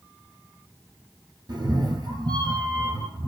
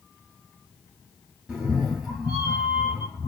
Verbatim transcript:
(no speech)